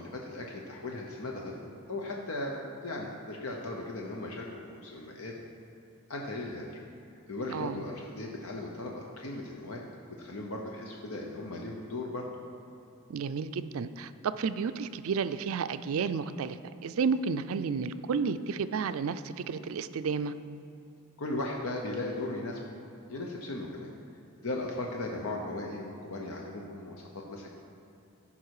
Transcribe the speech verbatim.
وجبات الأكل لتحويلها لسمادة أو حتى يعني تشجيع الطلبة كده إن هم يشاركوا في مسابقات عن تقليل الهدر. الورش برضه آه. والأنشطة ديّة بتعلّم الطلبة قيمة المواد وتخلّيهم برضه يحسّوا كده إن هم ليهم دور برضه. جميل جدًا. طب في البيوت الكبيرة اللي فيها أجيال مختلفة، إزاي ممكن نخلّي إن الكل يتفق بقى على نفس فكرة الاستدامة؟ كل واحد بقى بيلاقي دور يناسبه، يناسب سنّه كمان، زي الأطفال كده يجمّعوا البواقي والكبار يعلّموهم وصفات مثلًا.